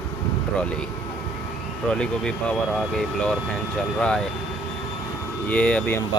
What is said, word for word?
Trolley trolley को भी power आ गई, ब्लोअर फैन चल रहा है। ये अभी हम